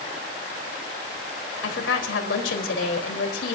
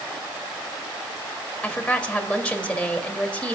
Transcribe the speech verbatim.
I forgot to have luncheon today, and your tea